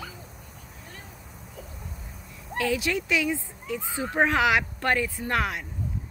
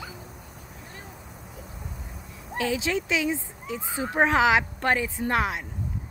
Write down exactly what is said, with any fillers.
A J thinks it's super hot, but it's not.